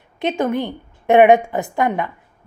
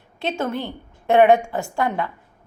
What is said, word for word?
की तुम्ही रडत असताना